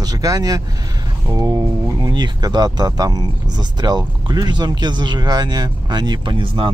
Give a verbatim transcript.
зажигания. У, у них когда-то там застрял ключ в замке зажигания, они по незнаному